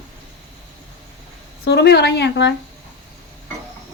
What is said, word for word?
സുറുമി ഉറങ്ങി മക്കളെ.